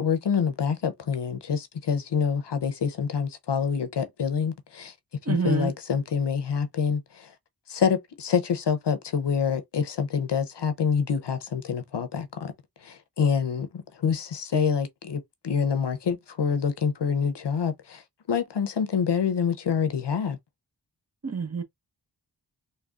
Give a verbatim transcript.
Working on a backup plan just because you know how they say sometimes follow your gut feeling. If you feel Mhm. like something may happen, set up set yourself up to where if something does happen, you do have something to fall back on. And who's to say, like, if you're in the market for looking for a new job, you might find something better than what you already have. Mhm.